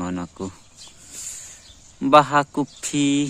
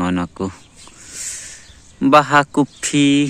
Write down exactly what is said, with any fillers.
anakku. Mbah aku pi